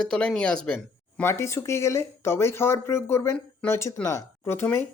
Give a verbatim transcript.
তলায় নিয়ে আসবেন। মাটি শুকিয়ে গেলে তবেই খাবার প্রয়োগ করবেন, নচেত না। প্রথমেই